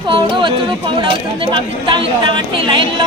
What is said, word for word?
powder వచ్చుడు powder అవుతుంది మాకు ఇద్దాం ఇద్దామంటే లైన్లో